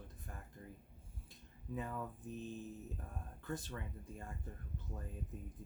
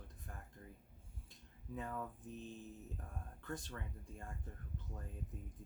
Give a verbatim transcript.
at the factory. Now, the uh, Chris Sarandon, the actor who played the